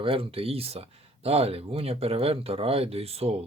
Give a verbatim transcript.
перевернуто Іса. Далі в Уніо перевернуто Райдо і Соул.